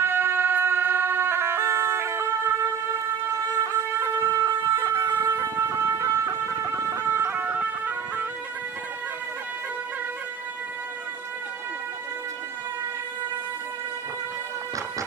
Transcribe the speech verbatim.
(no speech)